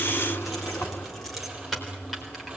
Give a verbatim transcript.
(no speech)